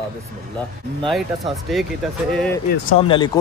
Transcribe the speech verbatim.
बिस्मिल्लाह night असा stay किया से सामने वाली